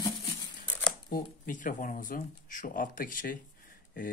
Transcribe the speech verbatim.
Bu mikrofonumuzun şu alttaki şey